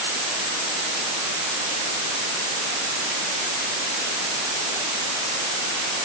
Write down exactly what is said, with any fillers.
(no speech)